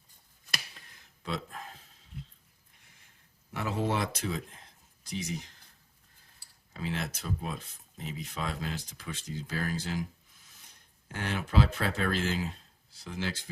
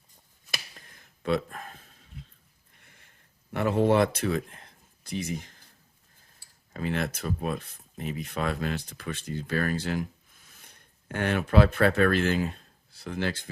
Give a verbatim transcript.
but not a whole lot to it. It's easy. I mean, that took, what, maybe five minutes to push these bearings in. And I'll probably prep everything so the next video